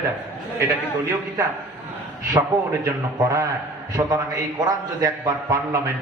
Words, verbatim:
এটা কি দলীয় কিতাব? সকলের জন্য কোরআন। সুতরাং এই কোরআন যদি একবার পার্লামেন্ট